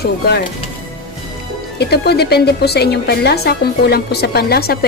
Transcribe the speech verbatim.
sugar. Ito po, depende po sa inyong panlasa. Kung kulang po sa panlasa,